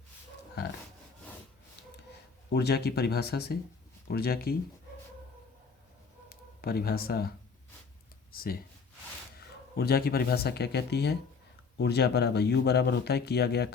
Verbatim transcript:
हाँ, ऊर्जा की परिभाषा से ऊर्जा की परिभाषा से ऊर्जा की परिभाषा क्या कहती है? ऊर्जा बराबर यू बराबर होता है किया गया